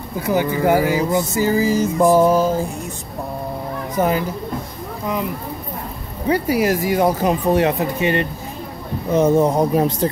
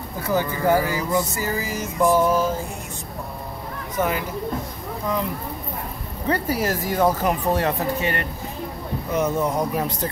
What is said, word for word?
The collector got a World Series ball signed. Um, great thing is these all come fully authenticated. Uh, little hologram sticker.